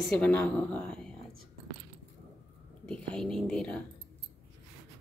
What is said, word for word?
से बना हुआ है, आज दिखाई नहीं दे रहा।